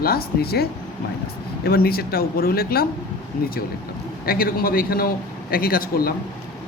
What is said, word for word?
Plus নিচে minus. এবার নিচেরটা উপরেও লিখলাম, নিচেও লিখলাম। একই রকমভাবে এখানেও একই কাজ করলাম।